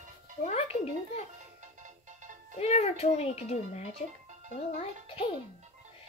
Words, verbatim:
Well, I can do that. You never told me you could do magic. Well, I can.